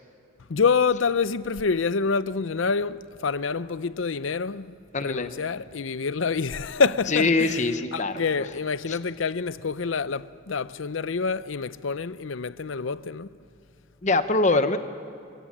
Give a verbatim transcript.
Yo tal vez sí preferiría ser un alto funcionario, farmear un poquito de dinero, renunciar y vivir la vida. Sí, sí, sí, claro. Aunque imagínate que alguien escoge la, la, la opción de arriba y me exponen y me meten al bote, ¿no? Ya, pero lo duermen.